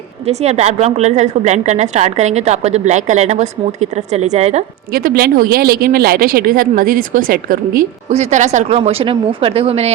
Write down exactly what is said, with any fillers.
जैसे आप dark brown colour के साथ इसको ब्लेंड करना स्टार्ट करेंगे तो आपका जो ब्लैक कलर है ना वो स्मूथ की तरफ चले जाएगा। ये तो ब्लेंड हो गया है, लेकिन मैं लाइटर शेड के साथ मजीद इसको सेट करूंगी। उसी तरह सर्कुलर मोशन में मूव करते हुए मैंने